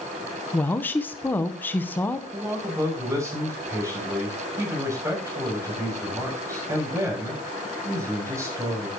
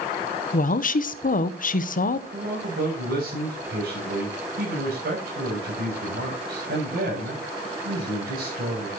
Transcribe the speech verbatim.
While she spoke, she saw Roundabout listened patiently, even respectfully to these remarks, and then resumed his story.